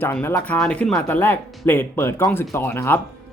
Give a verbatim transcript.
จากนั้นราคาเนี่ยขึ้นมาตอนแรกเรทเปิดกล้องศึกต่อนะครับ